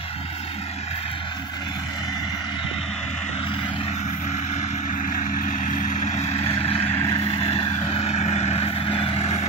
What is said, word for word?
(no speech)